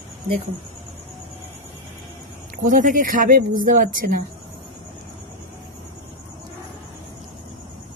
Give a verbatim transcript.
দেখুন কোথা থেকে খাবে বুঝতে পারছে না।